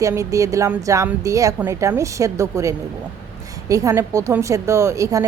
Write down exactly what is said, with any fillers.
আমি দিয়ে দিলাম জাম দিয়ে এখন এটা আমি সেদ্ধ করে নেব। এখানে প্রথম সেদ্ধ এখানে